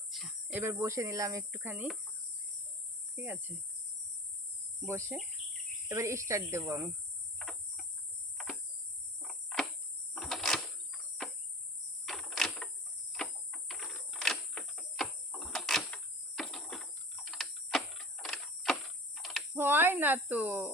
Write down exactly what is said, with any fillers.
আচ্ছা, এবার বসে নিলাম একটুখানি, ঠিক আছে, বসে এবার স্টার্ট দেবো আমি। হয় না তো।